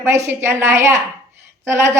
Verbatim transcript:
पैशाच्या लाया चला